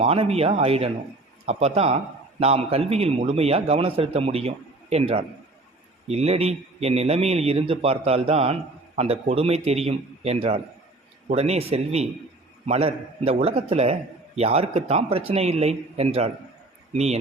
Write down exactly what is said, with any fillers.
மாணவியாக ஆயிடணும். அப்போ தான் நாம் கல்வியில் முழுமையாக கவனம் செலுத்த முடியும் என்றாள். இல்லடி, என் நிலைமையில் இருந்து பார்த்தால்தான் அந்த கொடுமை தெரியும் என்றாள். உடனே செல்வி, மலர், இந்த உலகத்தில் யாருக்குத்தான் பிரச்சனை இல்லை என்றாள். நீ